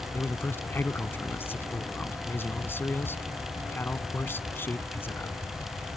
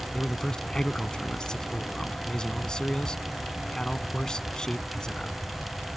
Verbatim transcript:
They were the first agriculturalists of Olduvai, raising all the cereals, cattle, horse, sheep, et cetera.